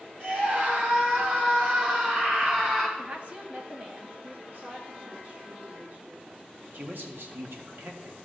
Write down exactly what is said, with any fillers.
Perhaps you have met the man who sought to teach. Jewis's future protector